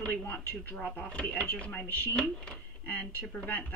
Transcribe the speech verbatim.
really want to drop off the edge of my machine, and to prevent